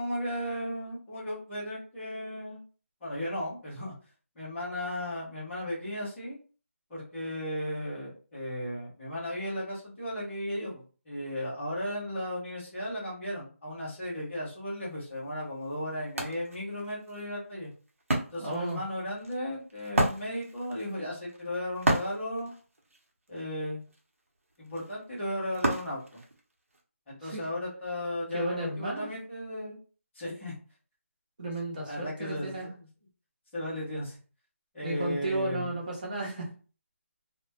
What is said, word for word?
Come que como que voy a tener que bueno, yo no, pero mi hermana mi hermana pequeña sí, porque, eh, mi hermana vive en la casa antigua en la que vivía yo, po. Eh, ahora en la universidad la cambiaron a una sede que queda súper lejos y se demora como dos horas y media en micro, metro llegar hasta allí. Entonces mi Oh, hermano grande, que es médico, dijo, ya sé que te voy a dar un regalo eh, importante y te voy a regalar un auto. Entonces ahora está qué ya buen repartido un hermano. paquete de... Sí, Tremenda la verdad es suerte que que se, se, tiene. se vale, tío. sí. Y contigo no, Eh, no pasa nada.